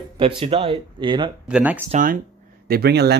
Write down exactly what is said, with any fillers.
Pepsi Diet, you know. The next time they bring a lemon